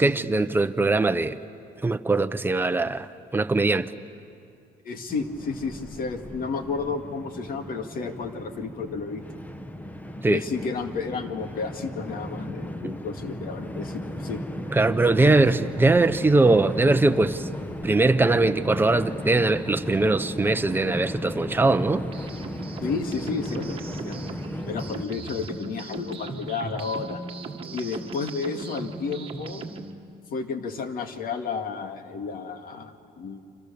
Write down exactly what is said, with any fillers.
sketch dentro del programa de, no me acuerdo qué se llamaba la, una comediante. Eh, sí, sí, sí, sí, sí, no me acuerdo cómo se llama, pero sé a cuál te referís porque lo he visto. Sí, sí que eran, eran como pedacitos nada más. Sí. Claro, pero debe haber, debe haber sido, debe haber sido pues, primer canal veinticuatro horas, deben haber, los primeros meses deben haberse trasnochado, ¿no? Sí, sí, sí, sí. Era por el hecho de que tenías algo material ahora. Y después de eso, al tiempo, fue que empezaron a llegar la, la